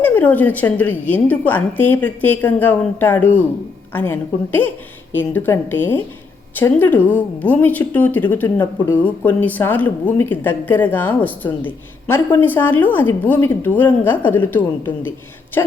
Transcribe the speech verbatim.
పౌర్ణమి రోజున చంద్రుడు ఎందుకు అంతే ప్రత్యేకంగా ఉంటాడు అని అనుకుంటే, ఎందుకంటే చంద్రుడు భూమి చుట్టూ తిరుగుతున్నప్పుడు కొన్నిసార్లు భూమికి దగ్గరగా వస్తుంది, మరికొన్నిసార్లు అది భూమికి దూరంగా కదులుతూ ఉంటుంది.